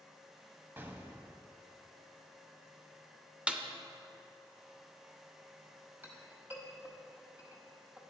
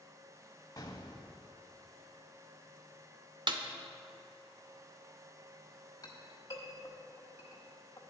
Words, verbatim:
(no speech)